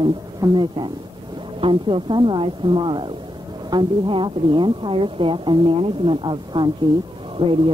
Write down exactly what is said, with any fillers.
Commission until sunrise tomorrow. On behalf of the entire staff and management of Conchi Radio